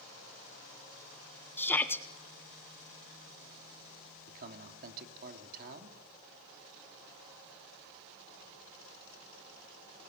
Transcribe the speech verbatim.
Shit! Become an authentic part of the town?